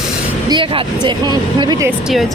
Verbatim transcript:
দিয়ে খাচ্ছে, হুম heavy tasty হয়েছে।